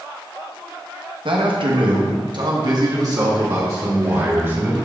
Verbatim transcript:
That afternoon, Tom busied himself about some wires in an